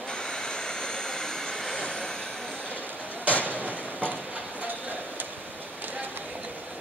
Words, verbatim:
(no speech)